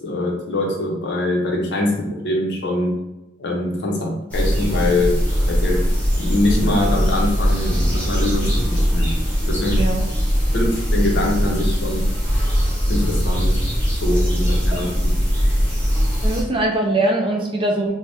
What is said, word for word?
äh, die Leute bei bei den kleinsten Problemen schon, ähm, dran zerbrechen, weil weil sie die nicht mal damit anfangen, nach 'ner Lösung zu suchen. Deswegen Ja. finde ich den Gedanken an sich schon interessant, so in der Ferne. Wir müssen einfach lernen, uns wieder so